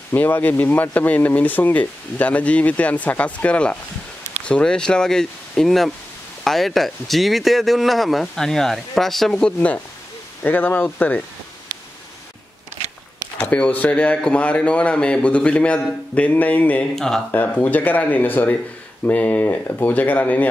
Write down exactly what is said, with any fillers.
මේ වගේ බිම්මට්ටමේ ඉන්න මිනිසුන්ගේ ජන ජීවිතයන් සකස් කරලා සුරේෂ්ලා වගේ ඉන්න අයට ජීවිතය දුන්නාම අනිවාර්යයෙන් ප්‍රශ්න මුකුත් නැහැ. ඒක තමයි උත්තරේ. අපේ ඕස්ට්‍රේලියාවේ කුමාරි නෝනා මේ බුදු පිළිමයක් දෙන්න ඉන්නේ. පූජා කරන්න ඉන්නේ සෝරි. මේ පූජා කරන්න ඉන්නේ